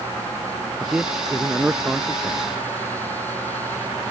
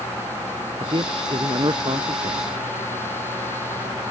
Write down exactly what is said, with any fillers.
But this is an unresponsive text.